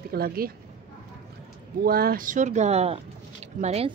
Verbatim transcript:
Tik lagi buah surga kemarin